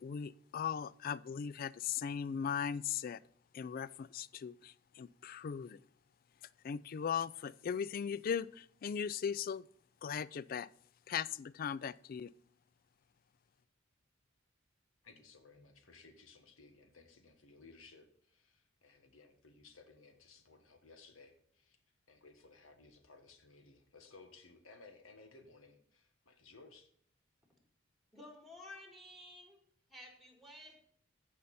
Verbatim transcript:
we all, I believe, had the same mindset in reference to improving. Thank you all for everything you do. And you, Cecil, glad you're back. Pass the baton back to you. Thank you so very much. Appreciate you so much, Dee. Again, thanks again for your leadership. And again, for you stepping in to support and help yesterday. And grateful to have you as a part of this community. Let's go to M A. M A, good morning. Mike is yours. Good morning. Happy Wednesday.